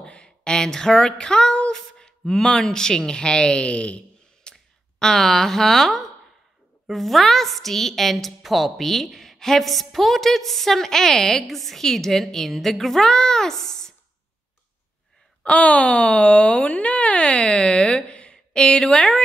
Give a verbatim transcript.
and her calf munching hay. Uh-huh. Rusty and Poppy have spotted some eggs hidden in the grass. Oh no! It weren't